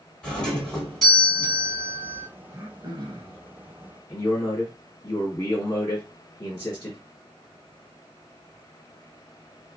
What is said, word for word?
And your motive? Your real motive? He insisted.